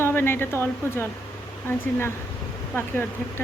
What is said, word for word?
হবে না, এটা তো অল্প জল। আচ্ছা না, বাকি অর্ধেকটা